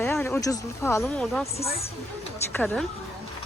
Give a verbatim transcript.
Yani ucuz mu pahalı mı oradan siz çıkarın.